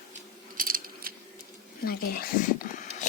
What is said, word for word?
Okay.